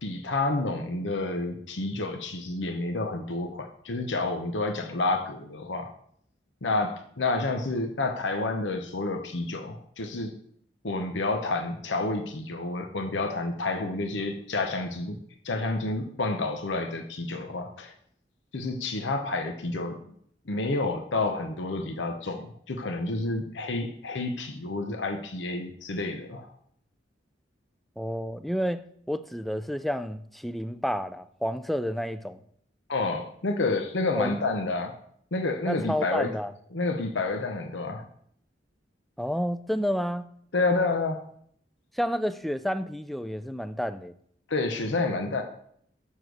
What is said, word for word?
比它浓的啤酒其实也没到很多款，就是假如我们都在讲拉格的话，那那像是那台湾的所有啤酒，就是我们不要谈调味啤酒，我们我们不要谈台湖这些家乡精家乡精乱搞出来的啤酒的话，就是其他牌的啤酒没有到很多都比它重，就可能就是黑黑啤或是 I P A 之类的吧。哦，因为我指的是像麒麟霸啦，黄色的那一种。哦，那个那个蛮淡的啊，那个那个比百味、啊、那个比百味淡很多啊。哦，真的吗？对啊对啊对啊。像那个雪山啤酒也是蛮淡的。对，雪山也蛮淡。